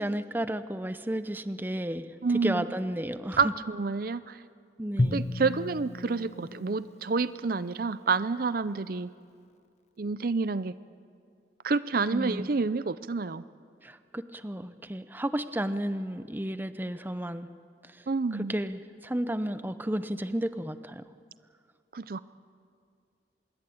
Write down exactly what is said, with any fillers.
않을까.'라고 말씀해 주신 게 되게 음. 와닿네요. 아 정말요? 네. 근데 결국에는 그러실 것 같아요. 뭐 저희뿐 아니라 많은 사람들이 인생이란 게 그렇게 아니면 음. 인생의 의미가 없잖아요. 그쵸. 이렇게 하고 싶지 않은 일에 대해서만 음. 그렇게 산다면 어 그건 진짜 힘들 것 같아요. 그죠.